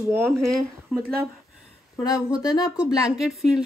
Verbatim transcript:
warm है, मतलब थोड़ा होता है ना आपको ब्लैंकेट फील